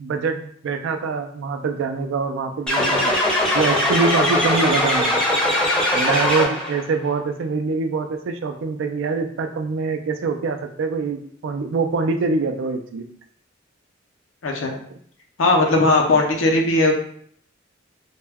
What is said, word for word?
Budget बैठा था वहाँ तक जाने का और वहाँ पे घूमने का, वो एक्चुअली काफ़ी कम लगा मुझे। मैं वो ऐसे बहुत ऐसे मेरे लिए भी बहुत ऐसे शॉकिंग था कि यार इतना कम में कैसे होके आ सकता है कोई। पौंडी वो पौंडीचेरी गया था वो एक्चुअली। अच्छा। हाँ मतलब हाँ पौंडीचेरी भी है।